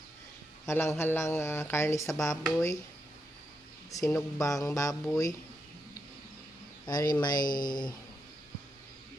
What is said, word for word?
halang-halang uh, karne sa baboy, sinugbang baboy, ari may